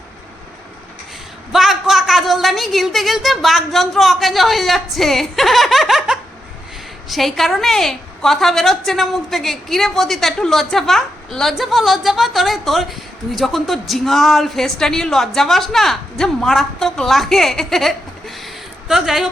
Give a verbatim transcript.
বাঘ কাজলদানি গিলতে গিলতে বাঘযন্ত্র অকেজ হয়ে যাচ্ছে, সেই কারণে কথা বেরোচ্ছে না মুখ থেকে। কিরে পতিতা, একটু লজ্জা পা, লজ্জা পা, লজ্জা পা। তোরে তোর তুই যখন তোর জিঙাল ফেসটা নিয়ে লজ্জা পাস না, যে মারাত্মক লাগে। তো যাই হোক,